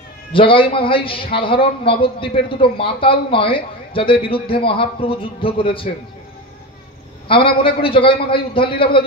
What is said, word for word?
জগাইমাধাই সাধারণ নবদ্বীপের দুটো মাতাল নয় যাদের বিরুদ্ধে মহাপ্রভু যুদ্ধ করেছেন। আমরা মনে করি জগাইমাধাই উদ্ধার লীলা